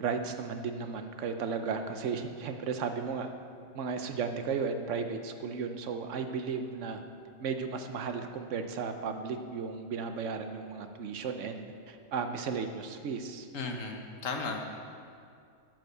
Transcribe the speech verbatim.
Rights naman din naman kayo talaga kasi siyempre sabi mo nga, mga estudyante kayo and private school 'yun. So, I believe na medyo mas mahal compared sa public yung binabayaran niyong mga tuition and, ah, miscellaneous fees. Mm, tama.